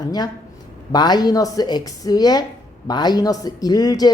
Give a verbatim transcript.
맞냐? 마이너스 x의 마이너스 일 제곱